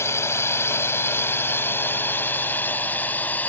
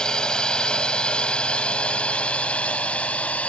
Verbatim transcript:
(no speech)